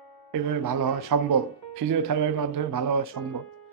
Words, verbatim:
এভাবে ভালো হওয়া সম্ভব, ফিজিওথেরাপির মাধ্যমে ভালো হওয়া সম্ভব।